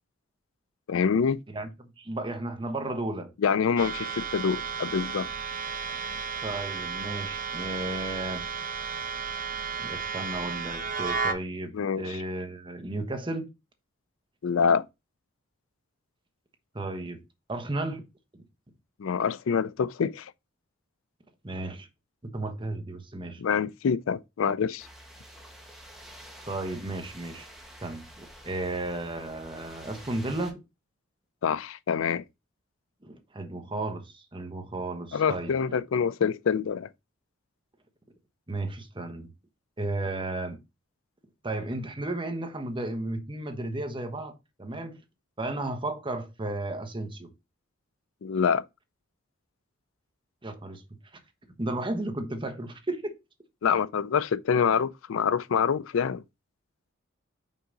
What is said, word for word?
فاهمني؟ يعني إحنا مش- بقى احنا احنا بره دول. يعني هما مش الستة دول آه، بالظبط. طيب ماشي. آه، استنى اقول لك. طيب ماشي. آه، نيوكاسل. لا. طيب ارسنال. ما أرسنال توب ستة. ماشي، انت ما قلتهاش دي بس ماشي. ما نسيتها معلش. طيب ماشي ماشي، استنى. آه، استون فيلا. صح تمام. حلو خالص، حلو خالص. خلاص كده طيب أنت تكون وصلت له يعني. ماشي، استنى. آه، طيب انت احنا بما ان احنا مد- اتنين مدريديه زي بعض، تمام، فانا هفكر في اسينسيو. لا. يا نهار اسود، ده الوحيد اللي كنت فاكره. لا ما تهزرش، التاني معروف معروف معروف يعني.